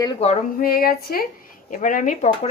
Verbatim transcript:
তেল গরম হয়ে গেছে, এবার আমি পকোড়া